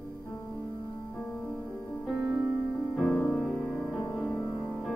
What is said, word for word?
(no speech)